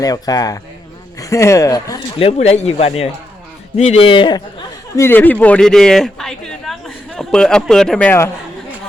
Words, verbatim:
แล้วค่ะเหลือผู้ใดอีกวันเนี่ยนี่เดนี่เดพี่โบดีเดเปิดเอาเปิดให้แม่